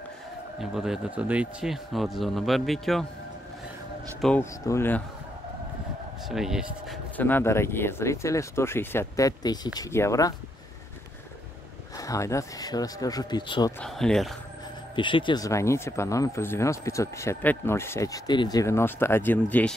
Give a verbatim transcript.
Не буду туда идти. Вот зона барбекю. Стол, стулья. Все есть. Цена, дорогие зрители, сто шестьдесят пять тысяч евро. А этот, еще раз скажу, пятьсот лир. Пишите, звоните по номеру девяносто пятьсот пятьдесят пять ноль шестьдесят четыре девяносто один десять.